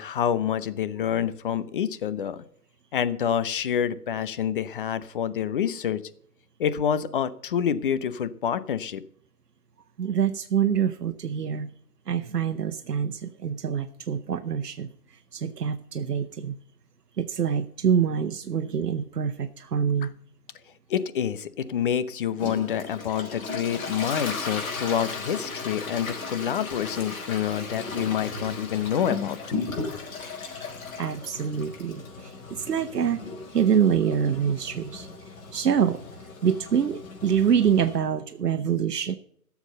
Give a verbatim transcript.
how much they learned from each other, and the shared passion they had for their research. It was a truly beautiful partnership. That's wonderful to hear. I find those kinds of intellectual partnership so captivating. It's like two minds working in perfect harmony. It is. It makes you wonder about the great minds uh, throughout history and the collaborations uh, that we might not even know about. Absolutely. It's like a hidden layer of mysteries. So, between reading about revolution